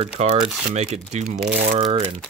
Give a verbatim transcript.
cards to make it do more, and